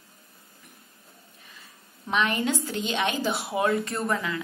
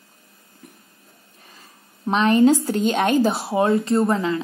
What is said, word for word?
Minus three I the whole cube എന്നാണ്.